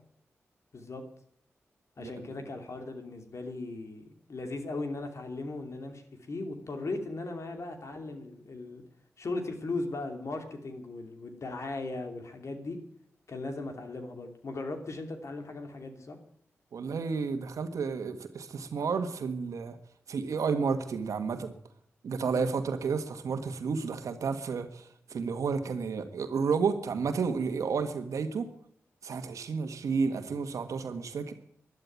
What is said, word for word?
بالظبط. عشان كده كان الحوار ده بالنسبه لي لذيذ قوي ان انا اتعلمه وان انا امشي فيه، واضطريت ان انا معايا بقى اتعلم شغله الفلوس بقى، الماركتنج والدعايه والحاجات دي كان لازم اتعلمها برضه. ما جربتش انت تتعلم حاجه من الحاجات دي صح؟ والله دخلت في استثمار في ال في الاي اي ماركتنج عامة. جت عليا فترة كده استثمرت فلوس ودخلتها في في اللي هو كان الروبوت عامة والاي اي في بدايته سنة ألفين وعشرين ألفين وتسعتاشر مش فاكر.